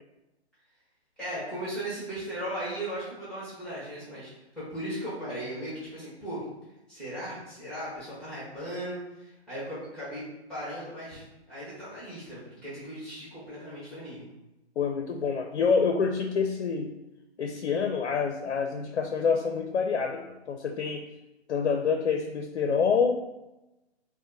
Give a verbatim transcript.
É, começou nesse besterol aí, eu acho que eu vou dar uma segunda chance, mas foi por isso que eu parei. Eu meio que tipo assim, pô, será? Será? O pessoal tá hypando. Aí eu acabei parando, mas ainda tá na lista. Quer dizer que eu desisti completamente do anime. Pô, é muito bom, mano. E eu, eu curti que esse, esse ano as, as indicações elas são muito variadas. Então você tem Dandadan, que é esse besterol.